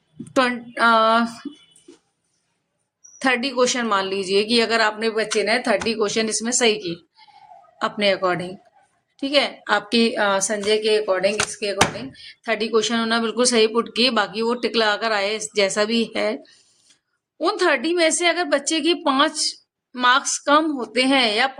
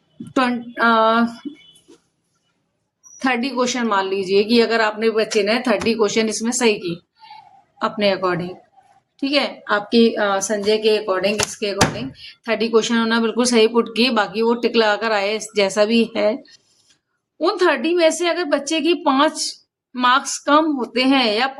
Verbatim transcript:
ट्वें- thirty question मान लीजिए कि अगर आपने बच्चे ने थर्टी क्वेश्चन इसमें सही किए अपने अकॉर्डिंग, ठीक है, आपकी संजय के अकॉर्डिंग, इसके अकॉर्डिंग थर्टी क्वेश्चन उन्होंने बिल्कुल सही पुट किए, बाकी वो टिक लगाकर आए जैसा भी है। उन थर्टी में से अगर बच्चे की पांच मार्क्स कम होते हैं या